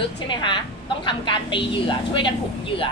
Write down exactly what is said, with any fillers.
ใช่ไหมคะต้องทำการตีเหยื่อช่วยกันผูกเหยื่อ